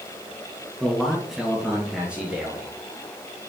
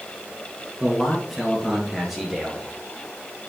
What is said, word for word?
The lot fell upon Patsy Dale.